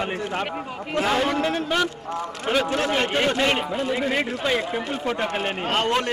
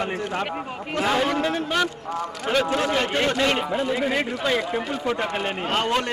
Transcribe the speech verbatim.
Madam एक minute रुको, एक टेम्पल फोटो कर लेनी।